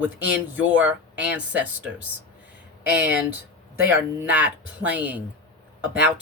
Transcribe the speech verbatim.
within your ancestors, and they are not playing about